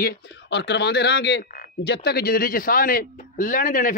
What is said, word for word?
और करवाते रहेंगे जब तक जिंदगी च साह ने लैने देने